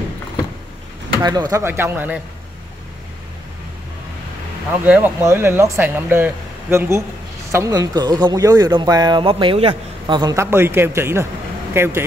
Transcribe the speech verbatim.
Đây nội thất ở trong này anh em. Áo ghế bọc mới lên lót sàn năm D, gân guốc, sóng ngân cửa, không có dấu hiệu đâm va móp méo nha. Và phần tắp bi keo chỉ nè, keo chỉ